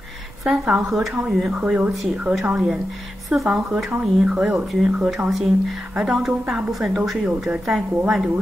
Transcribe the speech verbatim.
三房何昌云、何有启、何昌廉，四房何昌寅、何有军、何昌兴，而当中大部分都是有着在国外留